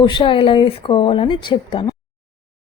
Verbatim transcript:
దోశ ఎలా వేసుకోవాలని చెప్తాను.